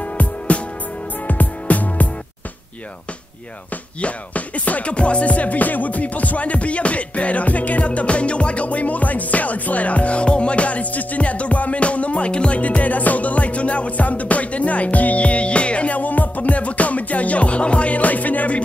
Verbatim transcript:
Yo, yo, yo. It's like a process every day with people trying to be a bit better. Picking up the pen, yo, I got way more lines than Scarlet's letter. Oh my god, it's just another rhyming on the mic. And like the dead, I saw the light, so now it's time to break the night. Yeah, yeah, yeah. And now I'm up, I'm never coming down, yo. I'm high in life and every